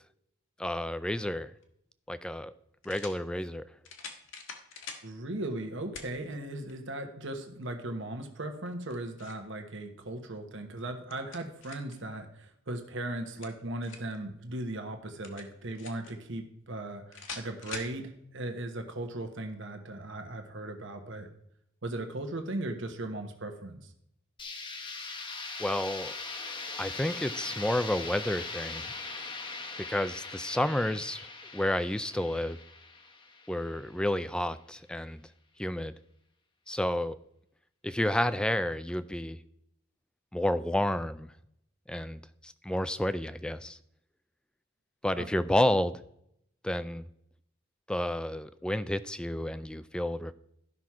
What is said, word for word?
a razor, like a regular razor. Really? Okay, and is is that just, like, your mom's preference, or is that, like, a cultural thing? 'Cause I've I've had friends that whose parents, like, wanted them to do the opposite, like, they wanted to keep, uh, like, a braid I is a cultural thing that, uh, I I've heard about, but was it a cultural thing or just your mom's preference? Well, I think it's more of a weather thing because the summers where I used to live were really hot and humid. So, if you had hair, you would be more warm and s more sweaty, I guess. But if you're bald, then the wind hits you and you feel r